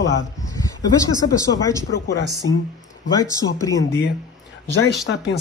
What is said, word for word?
lado. Eu vejo que essa pessoa vai te procurar sim, vai te surpreender, já está pensando